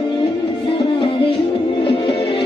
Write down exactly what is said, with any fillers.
(no speech)